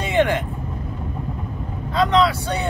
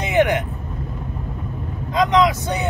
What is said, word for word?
seeing it. I'm not seeing